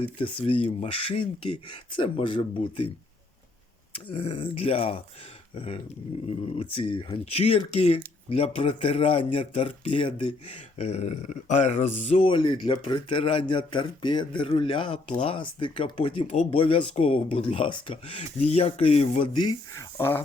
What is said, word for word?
свої машинки. Це може бути для ці ганчірки для протирання торпеди, аерозолі для протирання торпеди, руля, пластика. Потім обов'язково, будь ласка, ніякої води, а